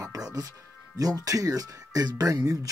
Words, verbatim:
my brothers. Your tears is bringing you joy.